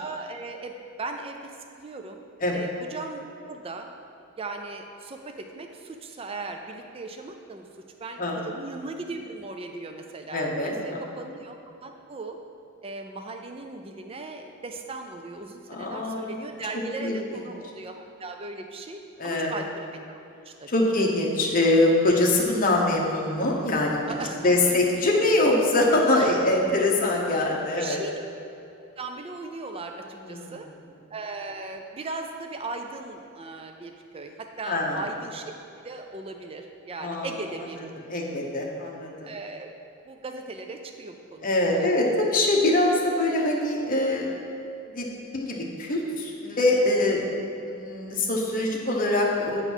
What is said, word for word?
Eee, e, ben evde sıkılıyorum. Eee, Evet. kocam burada. Yani, sohbet etmek suçsa eğer birlikte yaşamak da mı suç? Ben kocamın Ha. yanına gidiyorum oraya diyor mesela. Evet. Mesele kapanıyor fakat bu, eee, mahallenin diline destan oluyor. Uzun seneler A! söyleniyor. Çok Dergilere de konu ilginç. oluyor hatta böyle bir şey ama çok Evet. alkole metunmuş tabii. Çok ilginç. Eee, kocası bundan memnun mu? Yani destekçi mi yoksa enteresan geldi, Bir şey evet. bile oynuyorlar açıkçası. Hımm. Eee, biraz tabii aydın, eee, bir köy. Hatta aydın Ha. şehrinde olabilir. Yani Ege'de bir Anladım, Ege'de. Anladım. Eee, bu gazetelere çıkıyor bu konu Eee, sık sık. evet, tabii şey biraz da böyle, hani, eee, dediğim gibi kültle, eee, ımm, sosyolojik olarak o